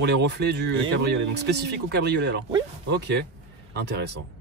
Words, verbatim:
Pour les reflets du Et cabriolet, oui. donc spécifique au cabriolet alors. Oui. Ok, intéressant.